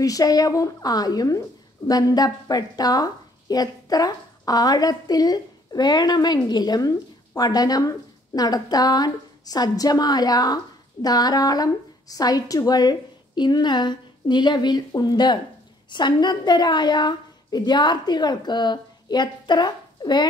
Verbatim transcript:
വിഷയവും ആയും ബന്ധപ്പെട്ട എത്ര ആഴത്തിൽ വേണമെങ്കിലും പഠനം നടത്താൻ സജ്ജമായ ധാരാളം സൈറ്റുകൾ ഇന്ന് നിലവിൽ ഉണ്ട്. സന്നദ്ധരായ വിദ്യാർത്ഥികൾക്ക് എത്ര വേ